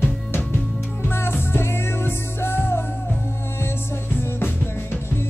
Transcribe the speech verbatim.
My stay was so nice, I couldn't thank you.